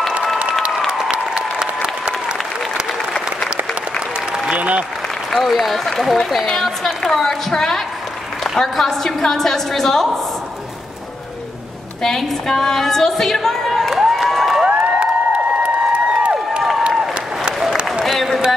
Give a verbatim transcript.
Vienna. Oh yes, the whole thing. Quick announcement for our track, our costume contest results. Thanks guys, we'll see you tomorrow. Hey everybody.